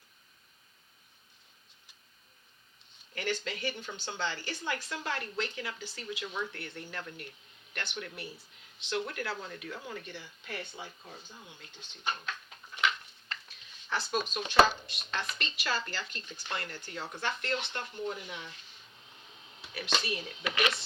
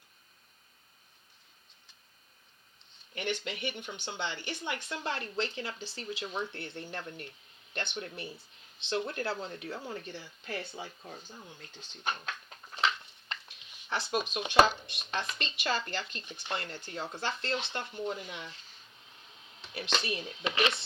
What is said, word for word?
And it's been hidden from somebody. It's like somebody waking up to see what your worth is. They never knew. That's what it means. So what did I want to do? I want to get a past life card because I don't want to make this too long. I spoke so chop. I speak choppy. I keep explaining that to y'all because I feel stuff more than I am seeing it. But this